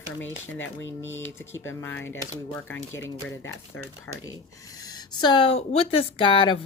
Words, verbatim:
information that we need to keep in mind as we work on getting rid of that third party. So with this God of